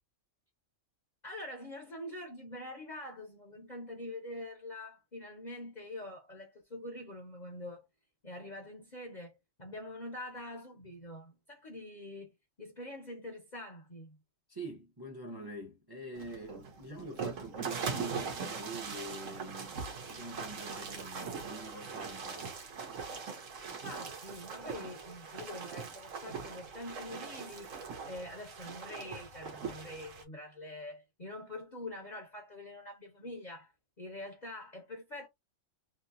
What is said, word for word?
Allora, signor San Giorgi, ben arrivato, sono contenta di vederla. Finalmente io ho letto il suo curriculum quando è arrivato in sede, l'abbiamo notata subito, un sacco di, di esperienze interessanti. Sì, buongiorno a lei. Eh, diciamo che ho fatto un paio di sono contento con il nostro contratto. Ah, sì, ma poi mm, io vorrei essere stato per tanti motivi, eh, adesso non vorrei, cioè, non vorrei sembrarle inopportuna, però il fatto che lei non abbia famiglia in realtà è perfetto.